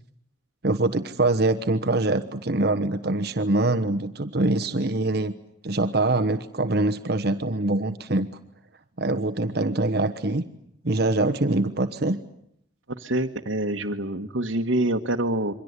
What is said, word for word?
Eu vou ter que fazer aqui um projeto, porque meu amigo tá me chamando de tudo isso e ele já tá meio que cobrando esse projeto há um bom tempo. Aí eu vou tentar entregar aqui e já já eu te ligo, pode ser? Pode ser, é, Júlio. Inclusive, eu quero